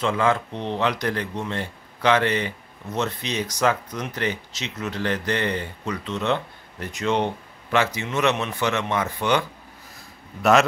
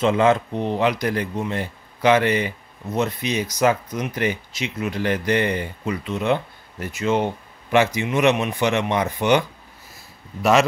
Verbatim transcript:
solar cu alte legume care vor fi exact între ciclurile de cultură. Deci eu practic nu rămân fără marfă, dar